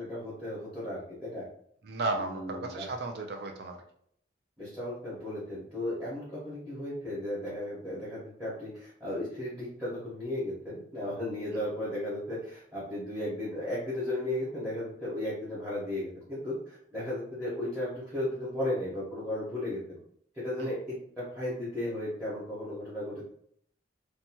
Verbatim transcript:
এটা হতে হতো না আরকি, তাই না? না, না উনার কাছে আচ্ছা। সাধারণত এটা হইতো না আরকি। বেশ চমৎকার বলেছেন। তো এমন কখনো কি হয়েছে যে দে দে দেখা যাচ্ছে আপনি আ স্ত্রীর দিকটা যখন নিয়ে গেছেন, নেওয়া নিয়ে হুম, যাওয়ার পরে দেখা যাচ্ছে আপনি দুই এক দিন একদিনের জন্য নিয়ে গেছেন, দেখা যাচ্ছে ওই একদিনের ভাড়া দিয়ে গেছেন। কিন্তু দেখা যাচ্ছে যে ওইটা আপনি ফেরত দিতে পারেন নাই বা কোনো কারণে ভুলে গেছেন। সেটার জন্য হুম। এক্সট্রা ফাইন দিতে হয়েছে এমন কখনো ঘটনা ঘটেছে?